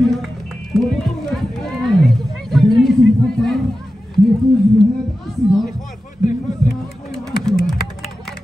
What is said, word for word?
يفوز بهذا السباق بالنسخة العاشرة.